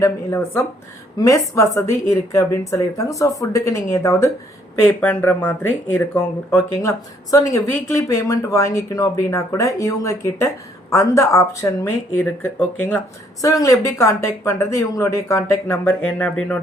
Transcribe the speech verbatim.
இலவசம், மெஸ் வசதி இருக்கு அப்படின்னு சொல்லியிருக்காங்க. ஸோ ஃபுட்டுக்கு நீங்க ஏதாவது பே பண்ற மாதிரி இருக்கும். ஓகேங்களா? ஸோ நீங்க வீக்லி பேமெண்ட் வாங்கிக்கணும் அப்படின்னா கூட இவங்க கிட்ட அந்த ஆப்ஷனுமே இருக்கு. ஓகேங்களா? ஸோ இவங்களை எப்படி கான்டாக்ட் பண்றது, இவங்களுடைய கான்டாக்ட் நம்பர் என்ன அப்படின்னு